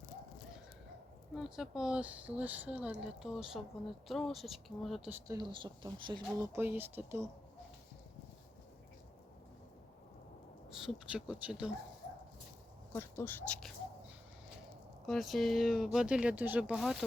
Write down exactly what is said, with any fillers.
Ну, це полишила для того, щоб вони трошечки, може, достигли, щоб там щось було поїсти до супчику чи до картошечки. Коротше, бадилля дуже багато.